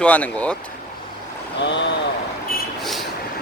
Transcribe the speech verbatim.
좋아하는 곳. 아.